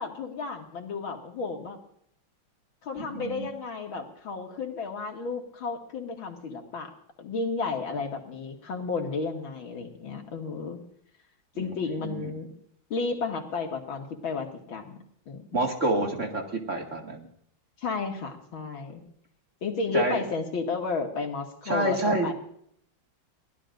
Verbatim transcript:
แบบทุกอย่างมันดูแบบโอ้โหแบบเขาทำไปได้ยังไงแบบเขาขึ้นไปวาดรูปเขาขึ้นไปทำศิลปะยิ่งใหญ่อะไรแบบนี้ข้างบนได้ยังไงอะไรอย่างเงี้ยเออจริงๆมันรีบประทับใจกว่าตอนที่ไปวาติกันอะอืมมอสโกใช่ไหมครับที่ไปตอนนั้น ใช่ค่ะใช่จริงๆใช่นี่ไปเซนต์ปีเตอร์เบิร์กไปมอสโกใช่แล้วก็ใช่ไป